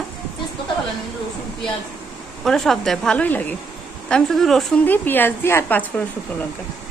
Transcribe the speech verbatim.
ওরা সব দেয়, ভালোই লাগে। তা আমি শুধু রসুন দিই, পেঁয়াজ দিই আর পাঁচ ফোড়ন শুকনো লঙ্কা।